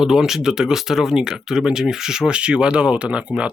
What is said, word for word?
podłączyć do tego sterownika, który będzie mi w przyszłości ładował ten akumulator.